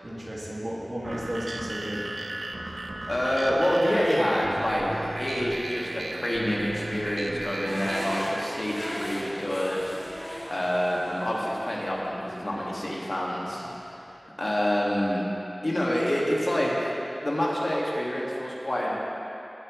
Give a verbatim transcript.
Interesting. What, what makes those two so good? Uh, well, the Etihad, like, it's just a premium experience going there. Like, the seats are really good. Um, obviously, it's plenty of them because there's not many City fans. Um, you know, it, it's like the match day experience was quite